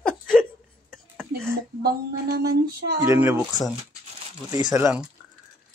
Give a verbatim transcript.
Nagbukbang na naman siya. Ilan nabuksan? Buti isa lang.